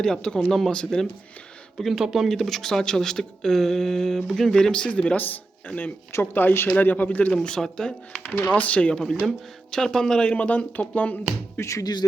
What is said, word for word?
yaptık, ondan bahsedelim. Bugün toplam yedi buçuk saat çalıştık. Ee, bugün verimsizdi biraz. Yani çok daha iyi şeyler yapabilirdim bu saatte. Bugün az şey yapabildim. Çarpanlar ayırmadan toplam üç video izledim.